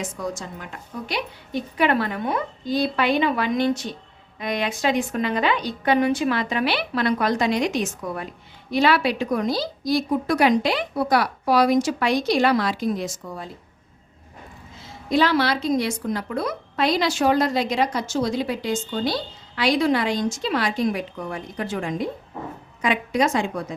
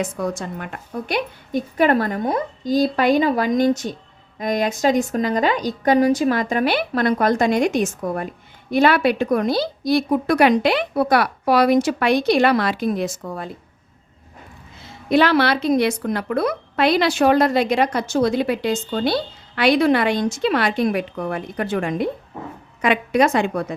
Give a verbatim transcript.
చేసుకోవచ్చు అనమాట. ఓకే, ఇక్కడ మనము ఈ పైన వన్ ఇంచి ఎక్స్ట్రా తీసుకున్నాం కదా, ఇక్కడ నుంచి మాత్రమే మనం కొలత అనేది తీసుకోవాలి. ఇలా పెట్టుకొని ఈ కుట్టు కంటే ఒక పావు ఇంచు పైకి ఇలా మార్కింగ్ చేసుకోవాలి. ఇలా మార్కింగ్ చేసుకున్నప్పుడు పైన షోల్డర్ దగ్గర ఖర్చు వదిలిపెట్టేసుకొని ఐదున్నర ఇంచుకి మార్కింగ్ పెట్టుకోవాలి. ఇక్కడ చూడండి, కరెక్ట్గా సరిపోతుంది.